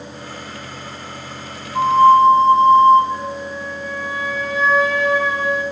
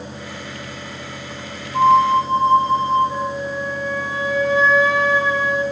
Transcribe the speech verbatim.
(no speech)